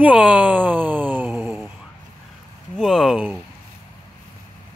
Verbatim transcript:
Whoa! Whoa!